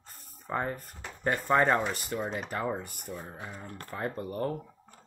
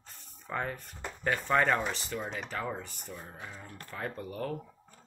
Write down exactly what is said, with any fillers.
Five, that five dollar store, that dollar store, um, Five Below.